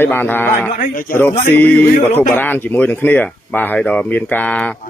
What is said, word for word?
bàn thà rộp xi và thu bà ran chỉ môi đường kia bà hãy đò miền ca